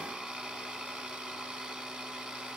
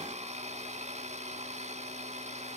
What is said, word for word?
(no speech)